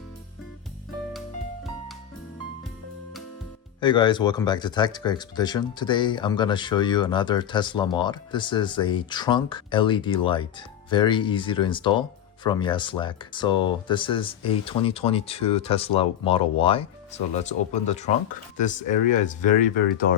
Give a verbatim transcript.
Hey guys, welcome back to Tactical Expedition. Today I'm gonna show you another Tesla mod. This is a trunk L E D light. Very easy to install from Yaslak. So this is a twenty twenty-two Tesla Model Y. So let's open the trunk. This area is very very dark.